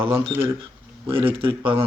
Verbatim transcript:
bağlantı verip bu elektrik bağlantı